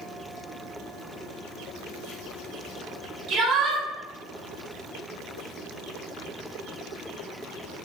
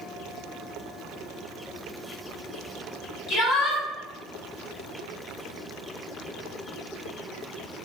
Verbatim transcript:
(no speech)